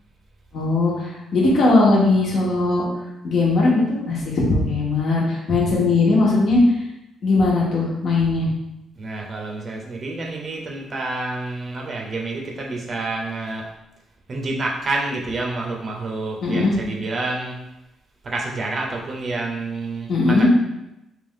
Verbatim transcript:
Oh, jadi kalau lagi solo gamer gitu, asik solo gamer, main sendiri maksudnya gimana tuh mainnya? Nah, kalau misalnya sendiri kan ini tentang apa ya? Game itu kita bisa nge menjinakkan gitu ya makhluk-makhluk yang Mm-mm, bisa dibilang prasejarah ataupun yang mm-mm.